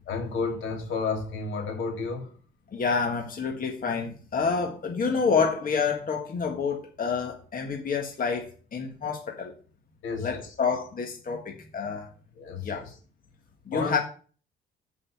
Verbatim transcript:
I'm good. Thanks for asking. What about you? Yeah, I'm absolutely fine. Uh, you know what? We are talking about uh, M B B S life in hospital. Yes, Let's yes, talk this topic. Uh, yes, yeah, yes. you have. Honest,